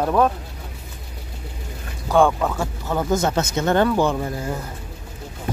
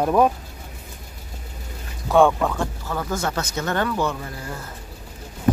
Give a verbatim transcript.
bor. Qop, orqa holatda zapaskalar ham bor mana.